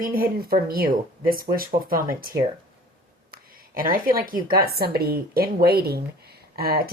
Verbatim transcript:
hidden from you, this wish fulfillment here. And I feel like you've got somebody in waiting uh, to